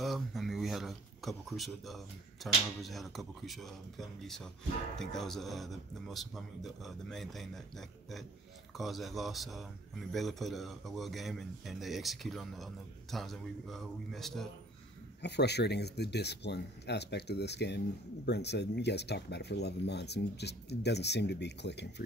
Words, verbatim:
Um, I mean, we had a couple crucial um, turnovers. Had a couple crucial um, penalties. So I think that was uh, the, the most important, the, uh, the main thing that that, that caused that loss. Um, I mean, Baylor played a, a well game, and, and they executed on the on the times that we uh, we messed up. How frustrating is the discipline aspect of this game? Brent said you guys talked about it for eleven months, and just it doesn't seem to be clicking for you.